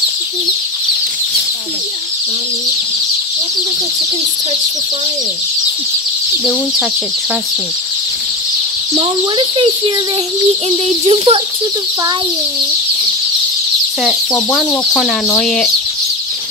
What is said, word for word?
Mommy, why don't the chickens touch the fire? They won't touch it, trust me. Mom, what if they feel the heat and they jump up to the fire? Say, what one will corner no yet.